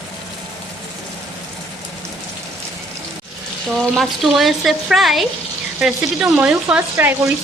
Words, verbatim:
তো মাছটো হৈ আছে ফ্ৰাই। ৰেচিপিটো ময়ো ফাৰ্ষ্ট ট্ৰাই কৰিছোঁ।